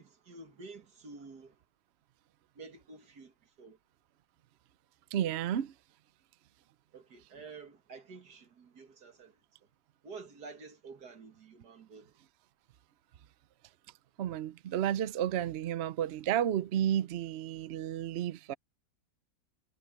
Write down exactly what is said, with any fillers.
If you've been to medical field before, Yeah. okay, um, I think you should be able to answer this one. What's the largest organ in the human body? Come on. The largest organ in the human body. That would be the liver.